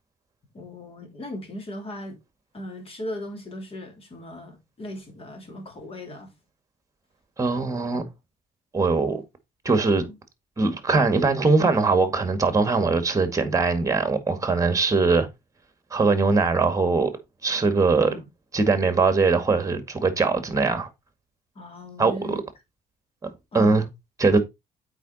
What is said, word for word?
我，那你平时的话，呃，吃的东西都是什么类型的，什么口味的？嗯，我有就是嗯看一般中饭的话，我可能早中饭我就吃的简单一点，我我可能是喝个牛奶，然后吃个鸡蛋面包之类的，或者是煮个饺子那样。啊，我啊，觉得，我嗯，觉得